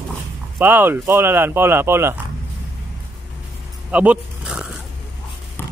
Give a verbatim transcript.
Paul, Paul na lang, Paul na, Paul na. Abot.